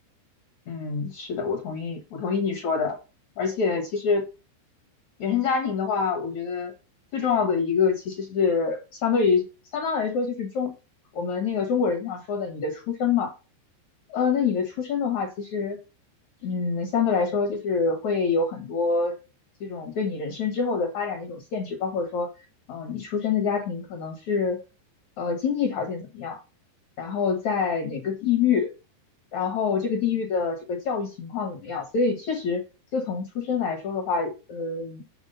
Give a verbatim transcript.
嗯，是的，我同意，我同意你说的。而且其实原生家庭的话，我觉得最重要的一个其实是相对于相当来说就是中我们那个中国人经常说的你的出生嘛。呃，那你的出身的话，其实，嗯，相对来说就是会有很多这种对你人生之后的发展的一种限制，包括说，嗯、你出生的家庭可能是，呃，经济条件怎么样，然后在哪个地域，然后这个地域的这个教育情况怎么样，所以确实就从出生来说的话，呃。